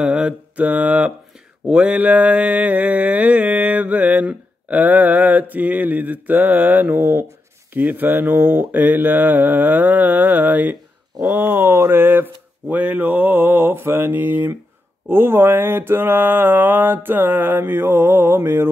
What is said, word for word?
ולאבן آتي لدتانو كيفانو إلهي عرف ولو فنيم وبعت راعتام يوم